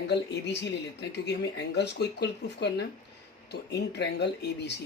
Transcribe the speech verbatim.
Angle A B C ले लेते हैं क्योंकि हमें एंगल्स को इक्वल प्रूफ करना है। तो in triangle A B C